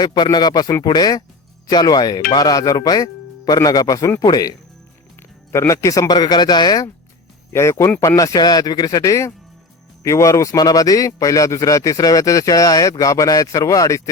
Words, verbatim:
पर नगापासून पुढे चालू आहे. बारा हजार रुपये पर नगापासून पुढे. तर नक्की संपर्क करायचा आहे. या एकूण पन्नास शेळ्या आहेत विक्रीसाठी. प्युअर उस्मानाबादी पहिल्या दुसऱ्या तिसऱ्या वेताच्या शेळ्या आहेत. गाभण आहेत सर्व अडीच